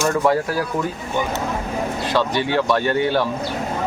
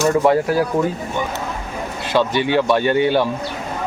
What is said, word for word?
একটু বাজার টাজার করি। সাতজেলিয়া বাজারে এলাম,